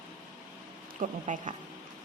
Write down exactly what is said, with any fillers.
กดลงไปค่ะ